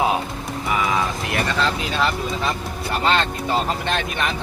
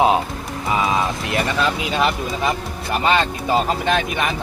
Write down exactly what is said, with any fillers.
อ่าเสียนะครับนี่นะครับดูนะครับสามารถติดต่อเข้าไปได้ที่ร้าน